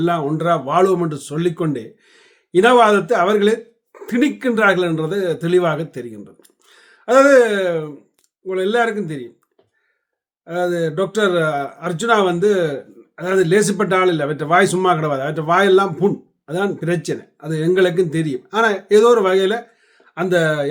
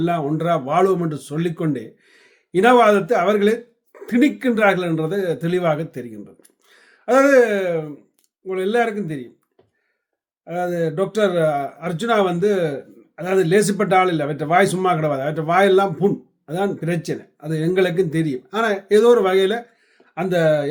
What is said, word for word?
எல்லாம் ஒன்றாக வாழ்வோம் என்று சொல்லிக்கொண்டே இனவாதத்தை அவர்களே திணிக்கின்றார்கள் என்றது தெளிவாக தெரிகின்றது. அதாவது உங்களுக்கு எல்லாருக்கும் தெரியும், அதாவது டாக்டர் அர்ஜுனா வந்து அதாவது லேசிப்பட்ட ஆள் இல்லை, அவற்றை வாய் சும்மா கிடவாது, அவற்றை வாயெல்லாம் புண், அதான் பிரச்சனை, அது எங்களுக்கும் தெரியும். ஆனால் ஏதோ ஒரு வகையில் அந்த